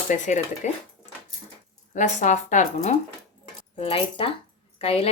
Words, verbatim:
பிசைறதுக்கு நல்லா சாஃப்டாக இருக்கணும். லைட்டாக கையில்